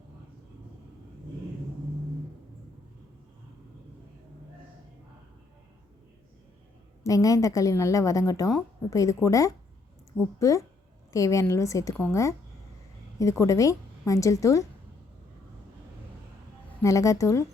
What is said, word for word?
வெங்காயம் தக்காளி நல்லா வதங்கட்டும். இப்போ இது கூட உப்பு தேவையான அளவு சேர்த்துக்கோங்க. இது கூடவே மஞ்சள் தூள், மிளகாத்தூள்,